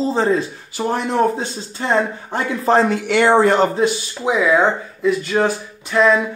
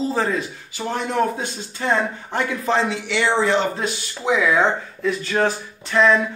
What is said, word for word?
that is. So I know if this is ten, I can find the area of this square is just ten